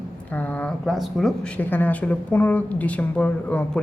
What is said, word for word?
ক্লাসগুলো, সেখানে আসলে পনেরো ডিসেম্বর